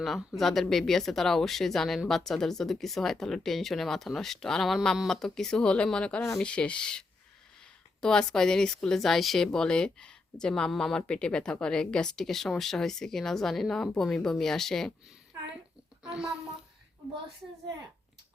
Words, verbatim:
না, যাদের বেবি আছে তারা অবশ্যই জানেন বাচ্চাদের যদি কিছু হয় তাহলে টেনশনে মাথা নষ্ট। আর আমার মাম্মা তো কিছু হলে মনে করেন আমি শেষ। তো আজ কয়দিন স্কুলে যায়, সে বলে যে মাম্মা আমার পেটে ব্যথা করে, গ্যাস্ট্রিকের সমস্যা হয়েছে কিনা জানি না, বমি বমি আসে।